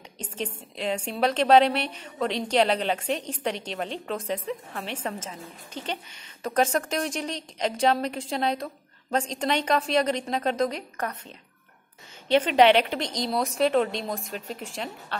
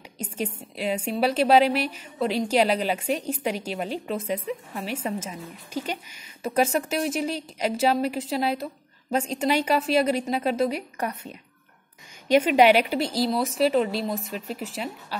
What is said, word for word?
इसके सिंबल के बारे में और इनके अलग अलग से इस तरीके वाली प्रोसेस हमें समझानी है। ठीक है, तो कर सकते हो इजीली एग्जाम में क्वेश्चन आए तो बस इतना ही काफी है, अगर इतना कर दोगे काफी है। या फिर डायरेक्ट भी ई मॉस्फेट और डी मॉस्फेट पे क्वेश्चन